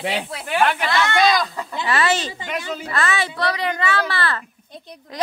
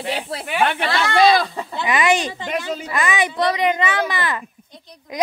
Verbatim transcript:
Después. ¡Va que tapó! ¡Ay! ¡Ay, pobre Rama!